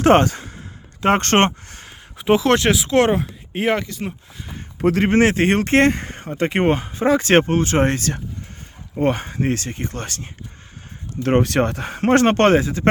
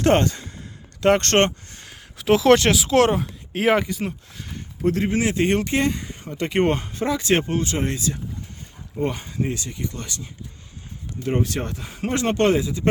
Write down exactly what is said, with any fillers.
Так, так що, хто хоче скоро і якісно подрібнити гілки, отак його фракція виходить. О, дивіться, які класні дровцята. Можна палити.